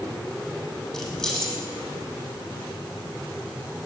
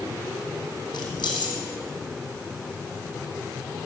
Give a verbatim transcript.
(no speech)